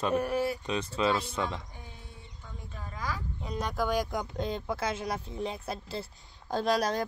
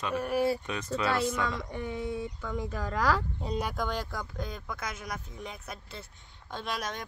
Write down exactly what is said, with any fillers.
Tady, to jest twoja rozsada. Mam y, pomidora, jednakowo jak go y, pokażę na filmie, jak to jest oglądamy.